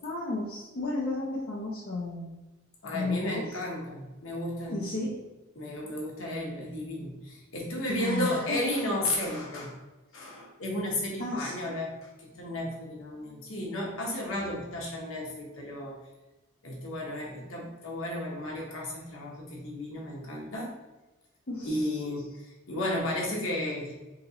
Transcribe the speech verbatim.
Vamos. Bueno, ya empezamos hoy. Ay, a mí me encanta, me gusta. ¿Sí? Me, me gusta él, es divino. Estuve viendo El Inocente. Es una serie ah, española que está en Netflix también. Sí, no, hace rato que está ya en Netflix, pero este, bueno, está, está bueno. Bueno, Mario Casas trabaja, que es divino, me encanta. Y, y bueno, parece que